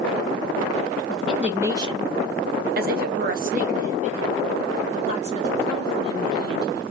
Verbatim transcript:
with indignation, as if it were a snake that had bitten him. The blacksmith comforted me